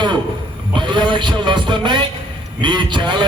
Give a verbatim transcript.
By ఎలక్షన్లు వస్తున్నాయి. నీ చాలా